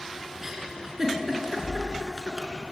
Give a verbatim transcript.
(no speech)